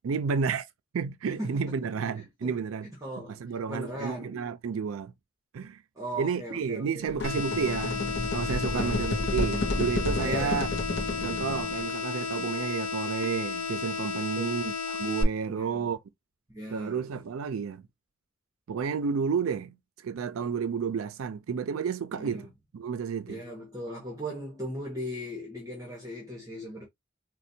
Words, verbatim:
Ini benar. Ini beneran, ini beneran. Oh, Pasar Borongan memang beneran. kita penjual. Ini Oke, nih, oke, ini oke. saya mau kasih bukti ya. Kalau saya suka baca bukti, dulu itu saya Iya. contoh kayak misalkan saya tahu pemainnya Yaya Toure, Vincent Kompany, Aguero, Iya. Iya. terus apa lagi ya? Pokoknya yang dulu-dulu deh, sekitar tahun dua ribu dua belasan-an, tiba-tiba aja suka gitu Iya. sama Manchester City. Iya, betul. Aku pun tumbuh di di generasi itu sih sebenarnya.